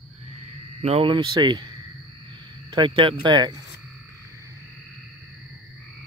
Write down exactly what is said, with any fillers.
No, let me see. Take that back.